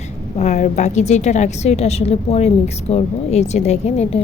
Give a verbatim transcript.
আর বাকি যেটা রাখছি এটা আসলে পরে মিক্স করব। এই যে দেখেন এটা